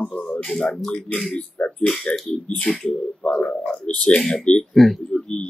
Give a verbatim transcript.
de la neuvième législature qui a été dissoute par le C N R D. Mmh. Aujourd'hui,